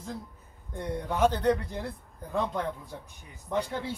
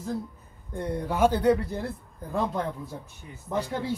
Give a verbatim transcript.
Sizin e, rahat edebileceğiniz rampa yapılacak. Başka bir